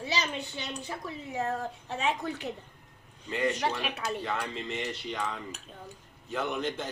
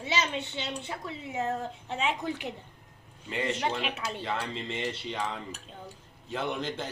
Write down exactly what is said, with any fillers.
لا مش مش هاكل، ابقى اكل كده. ماشي مش بضحك عليك يا عمي. ماشي يا عمي، يلا يلا نبدأ.